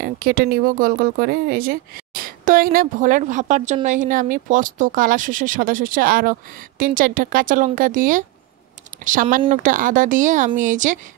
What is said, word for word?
কেটে নিব গোল গোল করে। এই যে তো এখানে ভোলের ভাপার জন্য এখানে আমি পোস্ত, কালা সরষে, সাদা সরষে আর তিন চারটা কাঁচা লঙ্কা দিয়ে সামান্য একটা আদা দিয়ে আমি এই যে